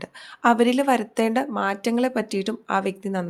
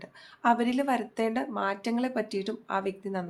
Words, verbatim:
അവരിൽ വരുത്തേണ്ട മാറ്റങ്ങളെ പറ്റിയിട്ടും ആ വ്യക്തി നന്നായി